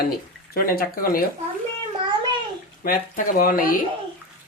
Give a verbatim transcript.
అన్ని చూడండి చక్కగా ఉన్నాయో, మెత్తగా బాగున్నాయి.